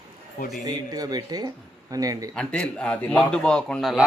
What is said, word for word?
స్ట్రైట్గా పెట్టి అనేయండి, అంటే అది మొద్దు పోకుండా